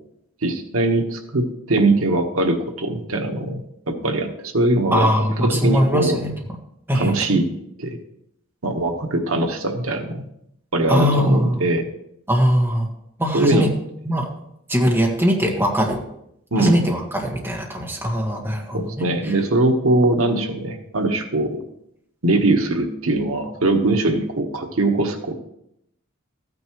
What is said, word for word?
実際に作ってみてわかることみたいなのもやっぱりあって、そういうのがああ、それもありますね。楽しいって、まあ、わかる楽しさみたいなのもやっぱりあると思うので、ああ、まあ、初め、まあ、自分でやってみてわかる。初めてわかるみたいな楽しさ。ああ、なるほどね。で、それをこう、なんでしょうね。ある種こう、レビューするっていうのは、それを文章にこう書き起こすこ